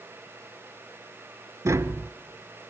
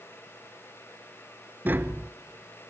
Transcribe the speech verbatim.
(no speech)